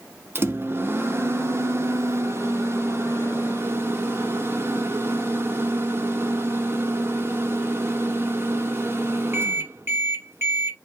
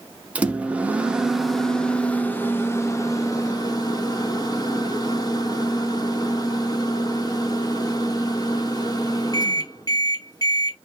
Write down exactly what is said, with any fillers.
(no speech)